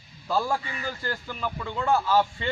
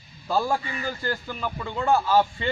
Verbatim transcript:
తల్లకిందులు చేస్తున్నప్పుడు కూడా ఆ ఫేక్